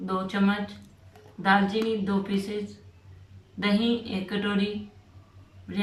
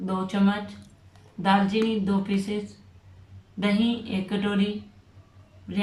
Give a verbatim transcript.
दो चम्मच, दालचीनी दो पीसेस, दही एक कटोरी,